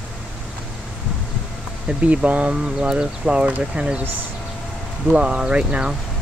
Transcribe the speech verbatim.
the bee balm. A lot of the flowers are kind of just blah right now.